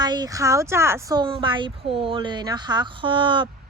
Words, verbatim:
ใบเขาจะทรงใบโพเลยนะคะครอบ